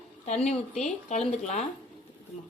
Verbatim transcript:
தண்ணி ஊற்றி கலந்துக்கலாம்.